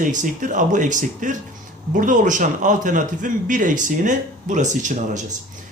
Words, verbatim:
eksiktir, A bu eksiktir. Burada oluşan alternatifin bir eksiğini burası için arayacağız.